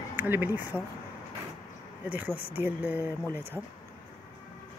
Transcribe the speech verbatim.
الملفه هذه خلاص ديال مولاتها.